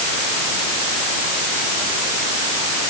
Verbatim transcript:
(no speech)